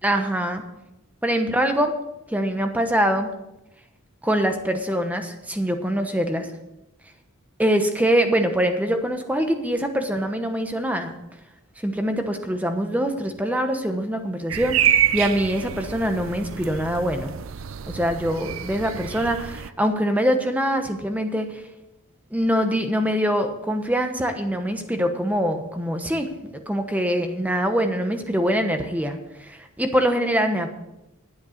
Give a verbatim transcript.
Ajá. Por ejemplo, algo que a mí me ha pasado con las personas sin yo conocerlas es que, bueno, por ejemplo, yo conozco a alguien y esa persona a mí no me hizo nada. Simplemente pues cruzamos dos, tres palabras, tuvimos una conversación y a mí esa persona no me inspiró nada bueno. O sea, yo de esa persona, aunque no me haya hecho nada, simplemente no, di- no me dio confianza y no me inspiró como, como, sí, como que nada bueno, no me inspiró buena energía. Y por lo general me ha